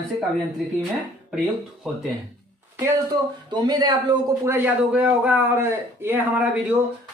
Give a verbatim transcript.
आंशिक अभियांत्रिकी में प्रयुक्त होते हैं। ठीक है दोस्तों, तो उम्मीद है आप लोगों को पूरा याद हो गया होगा और ये हमारा वीडियो